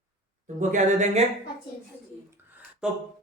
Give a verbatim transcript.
तुमको क्या दे देंगे? तो